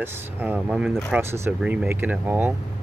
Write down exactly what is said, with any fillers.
Um, I'm in the process of remaking it all.